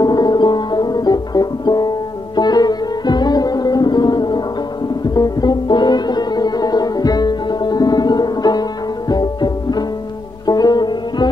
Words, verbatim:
(no speech)